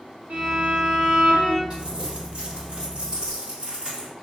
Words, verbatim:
(no speech)